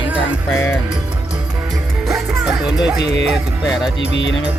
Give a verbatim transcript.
กลางแปลงคอนโทรลด้วย พี เอ สิบแปด อาร์ จี บี นะครับ